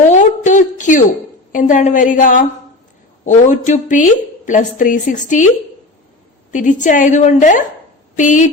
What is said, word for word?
O to Q എന്താണ് വരിക? O to P plus three sixty തിരിച്ചായതുകൊണ്ട് P